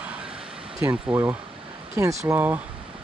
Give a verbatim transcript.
tin foil, can slaw,